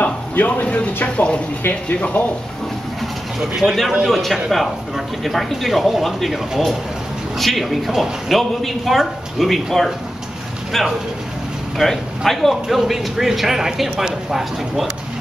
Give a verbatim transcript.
You only do the check valve if you can't dig a hole. So or never do a check valve. If I, can, if I can dig a hole, I'm digging a hole. Gee, I mean, come on. No moving part? Moving part. Now, all right, I go up Philippines, Korea, China, I can't find a plastic one.